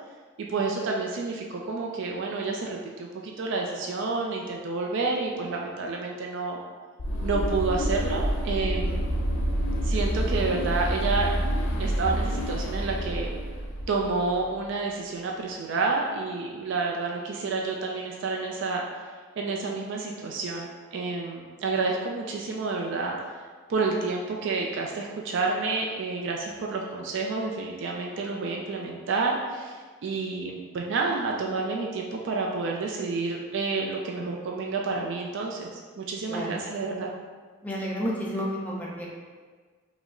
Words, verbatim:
Y pues eso también significó como que, bueno, ella se repitió un poquito la decisión e intentó volver y pues lamentablemente no, no pudo hacerlo. Em, siento que de verdad ella estaba en esa situación en la que tomó una decisión apresurada y la verdad no quisiera yo también estar en esa, en esa misma situación. Em, agradezco muchísimo de verdad por el tiempo que dedicaste a escucharme. Eh, gracias por los consejos, definitivamente los voy a implementar y pues nada, a tomarme mi tiempo para poder decidir eh, lo que mejor convenga para mí entonces. Muchísimas Claro, gracias, de verdad. me alegra muchísimo que compartir